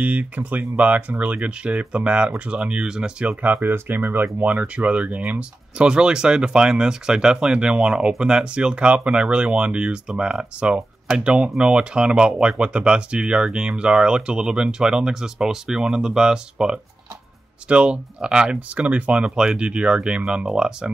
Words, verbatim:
complete in box in really good shape. The mat, which was unused in a sealed copy of this game, maybe like one or two other games. So I was really excited to find this because I definitely didn't want to open that sealed copy and I really wanted to use the mat. So I don't know a ton about like what the best D D R games are. I looked a little bit into it. I don't think this is supposed to be one of the best, but still, uh, it's going to be fun to play a D D R game nonetheless. And